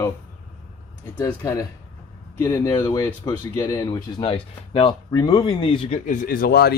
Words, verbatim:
So it does kind of get in there the way it's supposed to get in, which is nice. Now, removing these is, is a lot easier.